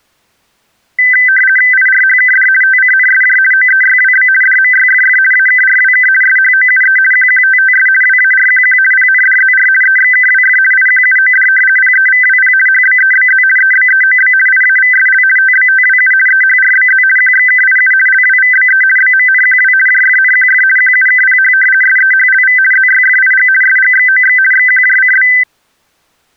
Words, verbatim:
(no speech)